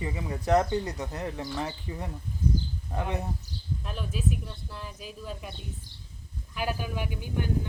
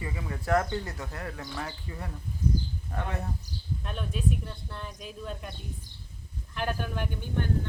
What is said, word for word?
કેમ કે ચા પી લીધો છે એટલે નાખ્યું છે ને આ ભાઈ હાલો જય શ્રી કૃષ્ણ જય દ્વારકાધીશ સાડા ત્રણ વાગે મહેમાન